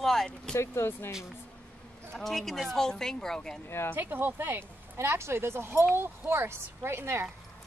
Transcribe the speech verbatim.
blood. Take those names. I'm oh taking this whole God. thing, Brogan. Yeah. Take the whole thing. And actually, there's a whole horse right in there.